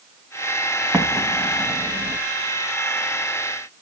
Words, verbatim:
(no speech)